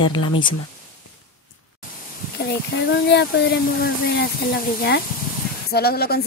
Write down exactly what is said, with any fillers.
hacer la misma. ¿Crees que algún día podremos volver a hacerla brillar? Solo se lo consigo